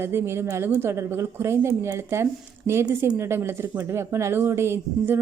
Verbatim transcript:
மேலும் நழுவும் தொடர்புகள் குறைந்த மின்னழுத்த நேர்திசை மின்னோட்ட மின்னத்திற்கு மட்டுமே. அப்போ நழுவுடைய இந்த